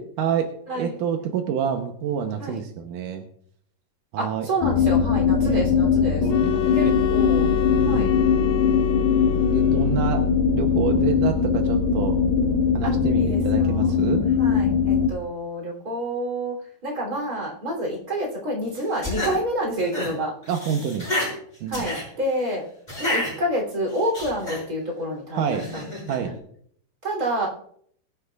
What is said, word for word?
はい。はい。えっと、ってことは、向こうは夏ではい。すよね。あ、はい。そうなんですよ。はい、夏です、夏です。結え構、はい。ー、で、どんな旅行でだったかちょっと話しあ、てみていいただけまですよ。す？はい。えっと、旅行、なんかまあ、まずいっかげつ、これ実はにかいめなんですよ、行くのが。あ、本当に。うん。はい。で、まあいっかげつ、オークランドっていうところに滞はい。在したんですね。はい。ただ、